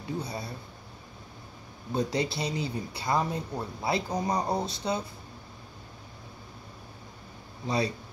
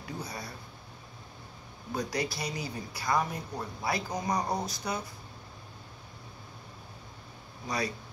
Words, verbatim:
do have, but they can't even comment or like on my old stuff. Like,